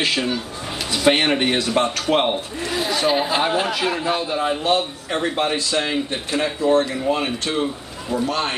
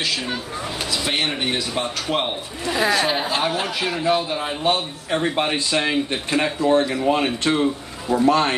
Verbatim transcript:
Vanity is about twelve. So I want you to know that I love everybody saying that Connect Oregon one and two were mine.